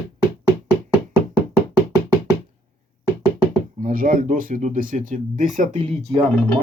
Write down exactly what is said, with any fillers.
На жаль, досвіду десятиліття немає.